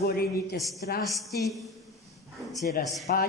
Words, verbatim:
Gorenite strasti se razpalijo.